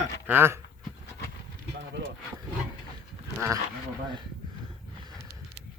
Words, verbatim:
ฮะ